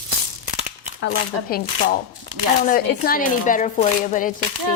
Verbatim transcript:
I love the pink salt. Yes, I don't know, it's not too. any better for you, but it just yeah.